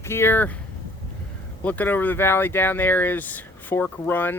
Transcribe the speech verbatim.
Here, looking over the valley, down there is Fork Run.